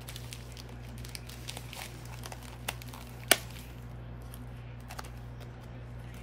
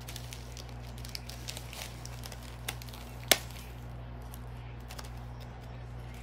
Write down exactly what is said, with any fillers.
(no speech)